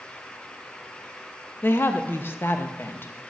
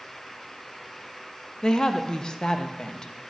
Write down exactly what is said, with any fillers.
They have at least that advantage.